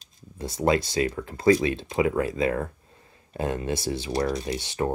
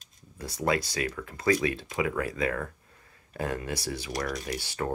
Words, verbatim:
this lightsaber completely to put it right there. And this is where they store